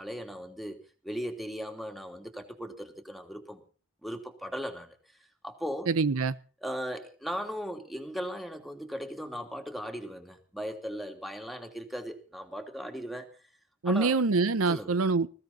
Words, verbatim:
அலைய நான் வந்து வெளிய தெரியாம நான் வந்து கட்டுப்படுத்துறதுக்கு நான் விருப்பம் விருப்பப்படல நானு. அப்போ சரிங்க. அ நானும் எங்கெல்லாம் எனக்கு வந்து கிடைக்குதோ நான் பாட்டுக்கு ஆடிருவேங்க. பயத்தெல்ல பயம்லாம் எனக்கு இருக்காது. நான் பாட்டுக்கு ஆடிருவேன். ஆனா ஒண்ணே ஒண்ணு நான் சொல்லுங்க. சொல்லணும்.